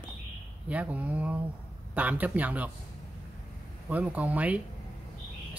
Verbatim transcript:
Giá cũng tạm chấp nhận được với một con máy